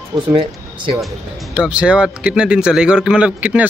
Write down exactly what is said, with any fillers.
उसमें सेवा देते हैं। तो अब सेवा कितने दिन चलेगी और मतलब कितने